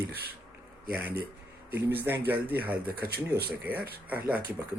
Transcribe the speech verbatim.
gelir. Yani elimizden geldiği halde kaçınıyorsak eğer ahlaki bakım